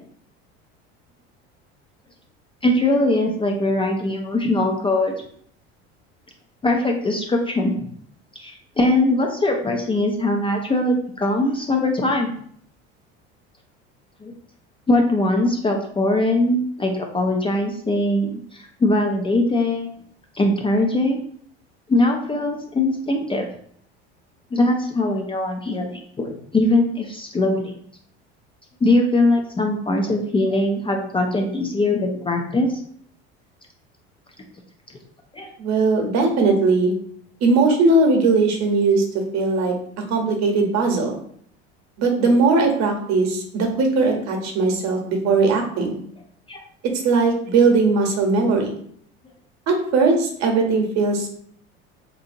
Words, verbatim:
It really is like rewriting emotional code. Perfect description. And what's surprising is how natural it becomes over time. What once felt foreign, like apologizing, validating, encouraging, now feels instinctive. That's how I know I'm healing, even if slowly. Do you feel like some parts of healing have gotten easier with practice? Well, definitely. Emotional regulation used to feel like a complicated puzzle. But the more I practice, the quicker I catch myself before reacting. It's like building muscle memory. At first, everything feels